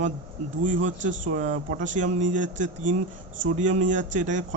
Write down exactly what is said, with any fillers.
দুই হচ্ছে পটাশিয়াম নিয়ে যাচ্ছে, তিন সোডিয়াম নিয়ে যাচ্ছে, এটাকে